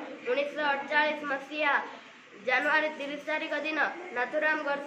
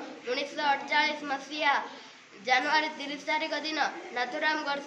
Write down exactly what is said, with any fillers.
उन्नीस सौ अड़चालीस मसीहा जनवरी तीस तारीख दिन नाथुराम